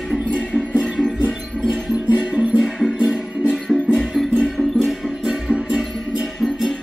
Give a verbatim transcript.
(no speech)